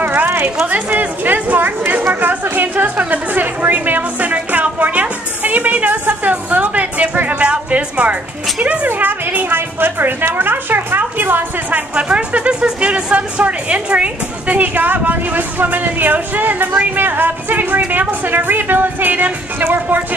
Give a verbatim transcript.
Alright, well this is Bismarck. Bismarck also came to us from the Pacific Marine Mammal Center in California. And you may know something a little bit different about Bismarck. He doesn't have any hind flippers. Now we're not sure how he lost his hind flippers, but this was due to some sort of injury that he got while he was swimming in the ocean. And the Marine Ma- uh, Pacific Marine Mammal Center rehabilitated him, and we're fortunate